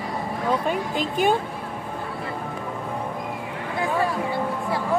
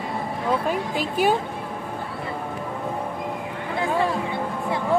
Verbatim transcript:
Okay, thank you.